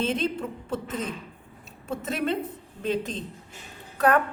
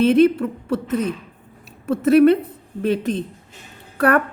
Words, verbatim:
मेरी पुत्री, पुत्री मीन्स बेटी, का